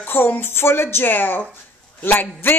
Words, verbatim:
comb full of gel like this.